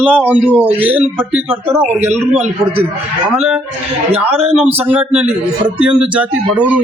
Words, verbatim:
ಎಲ್ಲ ಒಂದು ಏನು ಪಟ್ಟಿ ಕಟ್ತಾರೋ ಅವ್ರಿಗೆಲ್ಲರಿಗೂ ಅಲ್ಲಿ ಕೊಡ್ತೀವಿ. ಆಮೇಲೆ ಯಾರೇ ನಮ್ಮ ಸಂಘಟನೆಯಲ್ಲಿ ಪ್ರತಿಯೊಂದು ಜಾತಿ ಬಡವರು